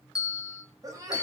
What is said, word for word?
(no speech)